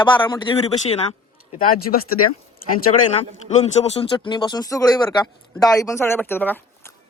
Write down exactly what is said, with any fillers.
बारा मिनिटाच्या विहिरीपाशी आहे ना तिथे आजी बसते द्या यांच्याकडे ना लोणचं बसून चटणी बसून सगळं बरं का. डाळी पण सगळ्या भेटतात बघा.